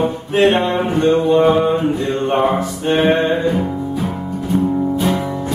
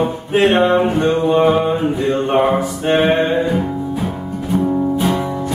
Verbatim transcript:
that I'm the one who lost that.